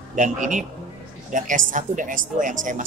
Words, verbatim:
Dan ini dan S satu dan S dua yang saya